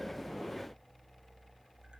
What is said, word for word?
(no speech)